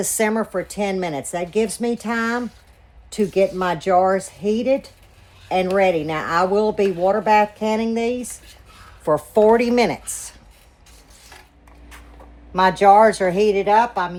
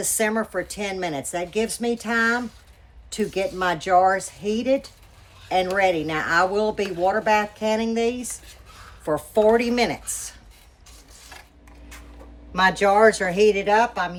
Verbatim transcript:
Simmer for ten minutes. That gives me time to get my jars heated and ready. Now, I will be water bath canning these for forty minutes. My jars are heated up. I'm